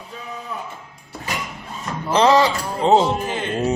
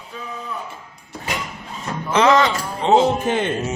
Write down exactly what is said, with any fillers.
아, 오, 오케이. 오.